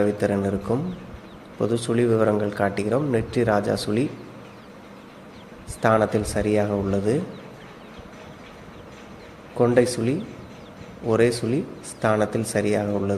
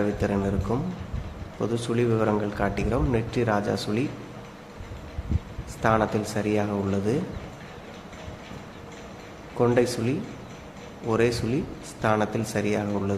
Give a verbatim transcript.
வித்திறனருக்கும் பொது சுழி விவரங்கள் காட்டுகிறோம். நெற்றி ராஜா சுழி ஸ்தானத்தில் சரியாக உள்ளது. கொண்டை சுழி ஒரே சுழி ஸ்தானத்தில் சரியாக உள்ளது.